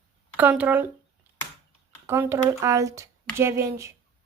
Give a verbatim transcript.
Ctrl, Ctrl Alt dziewięć.